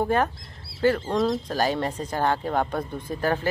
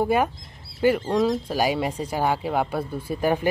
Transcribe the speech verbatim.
हो गया। फिर उन सिलाई में से चढ़ा के वापस दूसरी तरफ ले